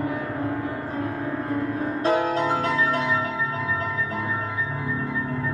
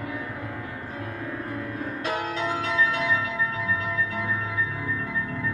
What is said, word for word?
(no speech)